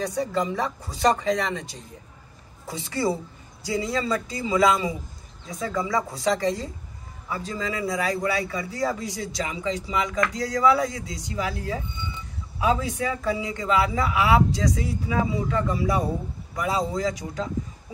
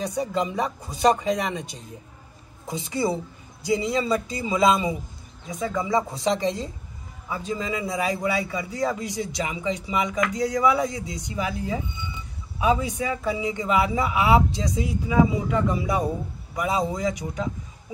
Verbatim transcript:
जैसे गमला खुशक है जाना चाहिए, खुशकी हो जे नहीं है, मट्टी मुलायम हो। जैसे गमला खुशक है ये, अब जो मैंने नराई गुड़ाई कर दी, अब इसे जाम का इस्तेमाल कर दिया, ये वाला ये देसी वाली है। अब इसे करने के बाद ना आप जैसे ही इतना मोटा गमला हो, बड़ा हो या छोटा,